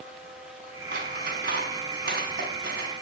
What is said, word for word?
(no speech)